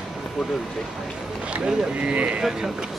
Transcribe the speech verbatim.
photo